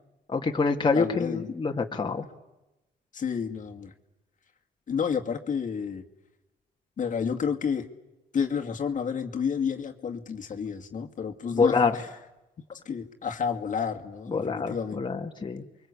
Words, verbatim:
Aunque con el callo que También, lo sacaba. sí, no, hombre. No, y aparte, mira, yo creo que tienes razón. A ver, en tu vida diaria, ¿cuál utilizarías, no? Pero pues la, Volar, es que, ajá, volar, ¿no? volar, Definitivamente. volar, sí.